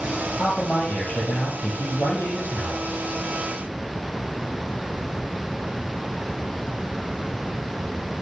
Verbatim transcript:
Hop in my airship and I'll take you right into town.